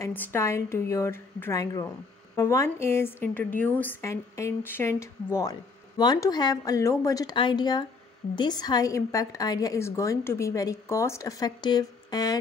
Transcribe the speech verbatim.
and style to your drawing room. Number one is introduce an ancient wall. Want to have a low budget idea? This high impact idea is going to be very cost effective and